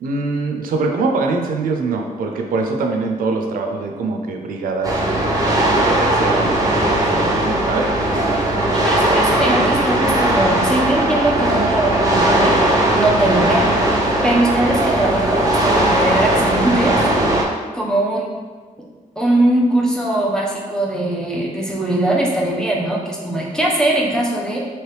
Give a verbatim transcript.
Mm, sobre cómo apagar incendios, no, porque por eso también en todos los trabajos hay como que brigadas de de seguridad y de cómo apagar el incendio. En ese caso, digamos, están como sí, yo entiendo que un trabajo no termina, pero ustedes que trabajan bastante de accidentes, como un, un curso básico de, de seguridad estaría bien, ¿no? Que es como de qué hacer en caso de